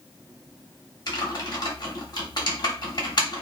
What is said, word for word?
(no speech)